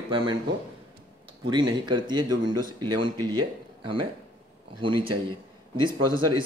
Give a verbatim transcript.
Requirement को पूरी नहीं करती है जो विंडोज़ इलेवन के लिए हमें होनी चाहिए। This processor is